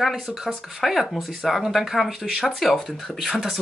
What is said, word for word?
gar nicht so krass gefeiert, muss ich sagen. Und dann kam ich durch Schatzi auf den Trip. Ich fand das so